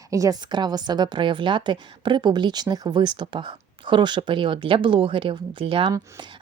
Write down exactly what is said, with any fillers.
яскраво себе проявляти при публічних виступах. Хороший період для блогерів, для